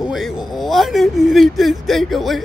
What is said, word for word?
Wait, why did he just take away